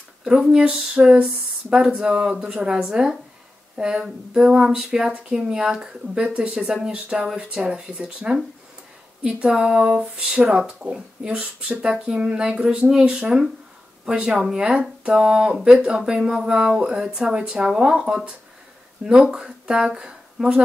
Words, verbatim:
Również bardzo dużo razy byłam świadkiem, jak byty się zagnieżdżały w ciele fizycznym i to w środku. Już przy takim najgroźniejszym poziomie to byt obejmował całe ciało, od nóg, tak można